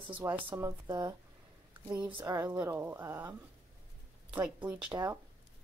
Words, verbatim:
This is why some of the leaves are a little um, like bleached out.